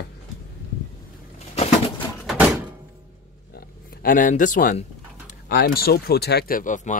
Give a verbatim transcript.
And then this one, I'm so protective of my